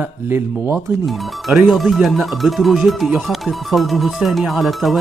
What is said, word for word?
للمواطنين. رياضيا بتروجيت يحقق فوزه الثاني على التوالي